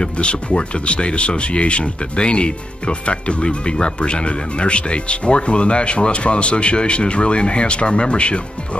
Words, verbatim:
give the support to the state associations that they need to effectively be represented in their states. Working with the National Restaurant Association has really enhanced our membership. Uh,